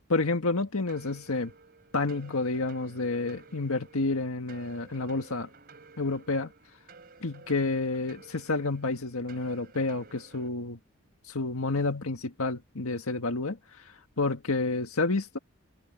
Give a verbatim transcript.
Por ejemplo, ¿no tienes ese pánico, digamos, de invertir en, eh, en la bolsa europea y que se salgan países de la Unión Europea o que su, su moneda principal de, se devalúe? Porque se ha visto.